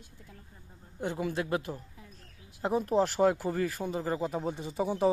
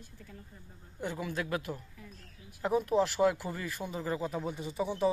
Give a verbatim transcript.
কেন খারাপ ব্যবহার এরকম দেখবে তো? এখন তো অসহায়, খুবই সুন্দর করে কথা বলতেছো, তখন তো